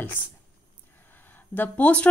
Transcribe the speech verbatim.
else. The postal